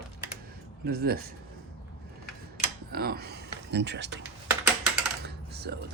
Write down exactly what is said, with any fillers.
What is this? Oh, interesting. So